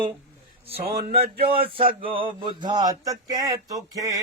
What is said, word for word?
सोन जो सगो बुधा तके तोखे